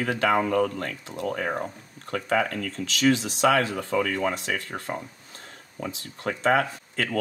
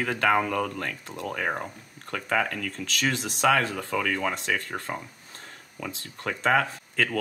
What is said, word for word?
the download link, the little arrow. You click that and you can choose the size of the photo you want to save to your phone. Once you click that, it will